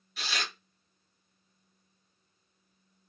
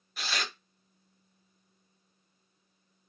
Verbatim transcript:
(no speech)